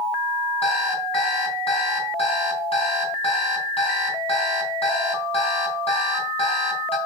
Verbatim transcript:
(no speech)